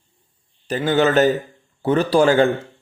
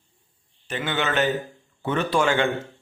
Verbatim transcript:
തെങ്ങുകളുടെ കുരുത്തോലകൾ